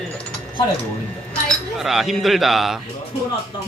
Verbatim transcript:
팔에 올린다. 알아 힘들다. 돌았다.